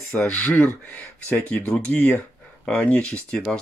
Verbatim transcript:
жир, всякие другие нечисти должны